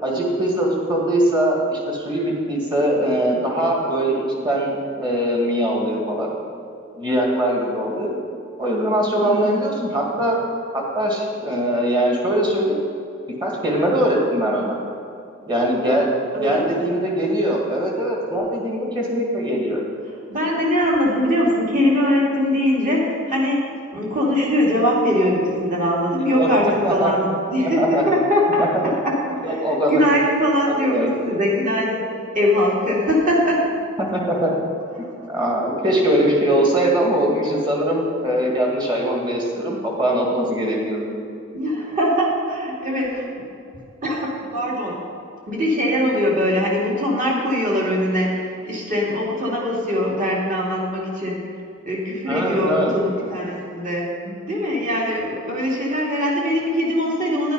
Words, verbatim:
Açıkçası tuttandıysa işte suyu bittiyse e, daha böyle içten e, miyavlıyor falan. Ciyaklar gibi oluyor. O yüzden az çok anlayabiliyorsun. Hatta hatta ş- e, yani şöyle söyleyeyim. Birkaç kelime de öğrettim ben ona. Yani gel gel dediğimde geliyor. Evet evet gel dediğimde kesinlikle geliyor. Ben de ne anladım biliyor musun? Kelime öğrettim deyince hani konuşuyor, cevap veriyor gibisinden anladım. Yok artık falan. Yok o kadar. Günaydın falan diyormuş size. Günaydın ev halkı. Aa, keşke öyle bir şey olsaydı ama onun için sanırım e, yanlış hayvan besliyorum. Papağan olması gerekiyordu. Evet, pardon. Bir de şeyler oluyor böyle hani butonlar koyuyorlar önüne. İşte o butona basıyor derdini anlatmak için. E, küfür Evet, ediyor evet. butonun bir tanesinde. Değil mi? Yani öyle şeyler de herhalde benim bir kedim olsaydı ona